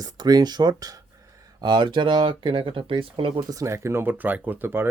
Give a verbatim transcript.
Screenshot. আর যারা কেনাকাটা page follow করতেছেন একই নম্বর ট্রাই করতে পারেন।